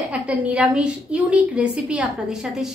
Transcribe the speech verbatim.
একটা নিরামিষ unique recipe আপনাদের সাথে